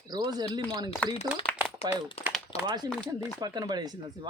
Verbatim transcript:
రోజు early morning three to five ఆ washing machine తీసి పక్కన పడేసింది.